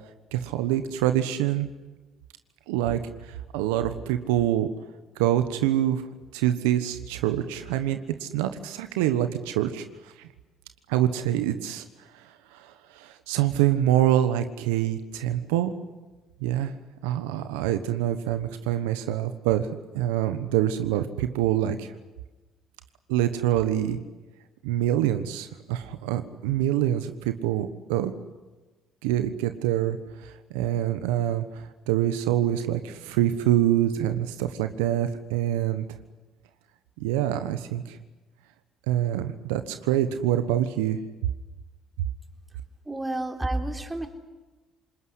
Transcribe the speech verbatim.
Catholic tradition. Like a lot of people go to to this church. I mean, it's not exactly like a church. I would say it's something more like a temple. Yeah, uh, I don't know if I'm explaining myself, but um, there is a lot of people, like literally millions, uh, uh, millions of people uh, get, get there, and uh, there is always like free food and stuff like that. And yeah, I think um, that's great. What about you? Well, I was from